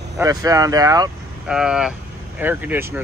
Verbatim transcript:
I found out uh, air conditioner